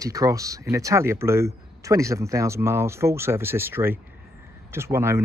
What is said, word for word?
Cross in Italia Blue, twenty-seven thousand miles, full service history, just one owner.